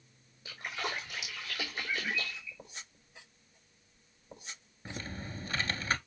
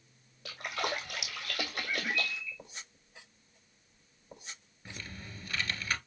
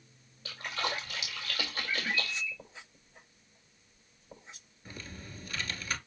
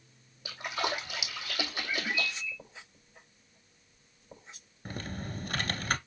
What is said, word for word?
(no speech)